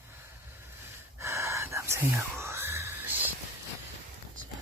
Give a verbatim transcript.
남생이하고